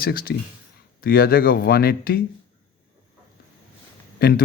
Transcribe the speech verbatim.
sixty, तो ये आ जाएगा वन एट्टी इंटू